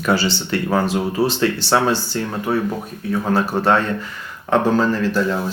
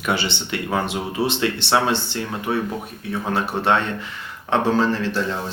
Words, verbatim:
каже святий Іван Золотоустий, і саме з цією метою Бог його накладає, аби ми не віддалялися